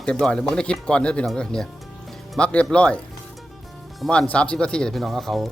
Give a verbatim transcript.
เรียบร้อยเลยบางได้คลิปก่อนเนี่ยพี่น้องเนี่ยมักเรียบร้อยประมาณสามสิบนาทีเลยพี่น้องเอาเขา